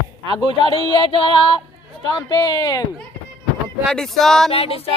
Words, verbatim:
आगू चढ़िए चला stumping competition